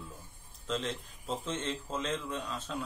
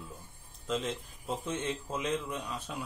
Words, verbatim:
তাহলে পক্ষ এই ফলের আশা